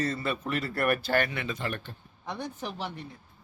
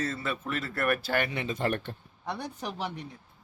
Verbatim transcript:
இந்த குளிருக்க வச்சா என்ன தழுக்கம்? அது செவ்வாந்தினி.